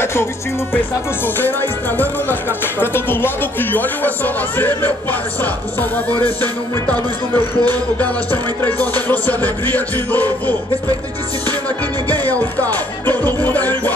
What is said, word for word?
Tô vestindo pesado, sonzeira, estralando nas caixas. Pra todo lado que olho é só lazer, meu parça. O sol favorecendo muita luz no meu povo. Galachão em três horas trouxe alegria de novo. Respeito e disciplina que ninguém é o tal. Todo mundo é igual.